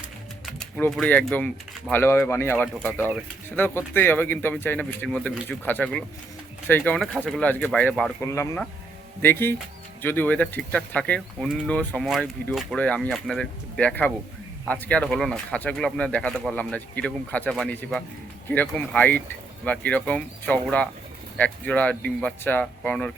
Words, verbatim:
পুরোপুরি একদম ভালোভাবে বানিয়ে আবার ঢোকাতে হবে, সেটা করতেই হবে। কিন্তু আমি চাই না বৃষ্টির মধ্যে ভিজুক খাঁচাগুলো, সেই কারণে খাঁচাগুলো আজকে বাইরে বার করলাম না। দেখি যদি ওয়েদার ঠিকঠাক থাকে অন্য সময় ভিডিও করে আমি আপনাদের দেখাবো। আজকে আর হলো না, খাঁচাগুলো আপনাদের দেখাতে পারলাম না যে কীরকম খাঁচা বানিয়েছি বা কীরকম হাইট বা কীরকম চওড়া এক জোড়া ডিম বাচ্চা করানোর